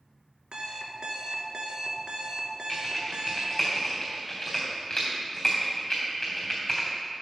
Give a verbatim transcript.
(no speech)